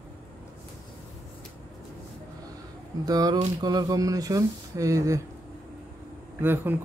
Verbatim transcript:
দারুণ colour combination. এই যে দেখুন